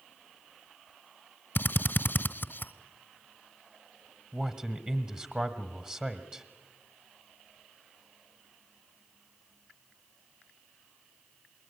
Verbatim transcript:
What an indescribable sight.